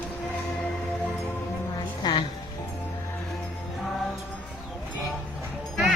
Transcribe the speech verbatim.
ค่ะ